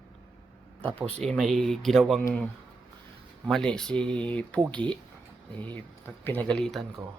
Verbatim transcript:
Tapos eh, may ginawang mali si Pugi, eh, pinagalitan ko.